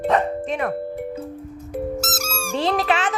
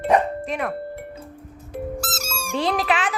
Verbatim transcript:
తిను. దీన్ని కాదు,